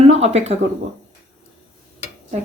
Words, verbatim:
জন্য অপেক্ষা করব।